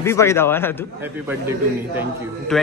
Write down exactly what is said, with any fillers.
Happy पैदा हुआ ना तू. Happy birthday to me. Thank you.